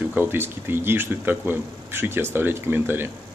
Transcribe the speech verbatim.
У кого-то есть какие-то идеи, что это такое, пишите, оставляйте комментарии.